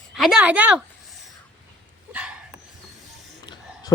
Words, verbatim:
high দাও high দাও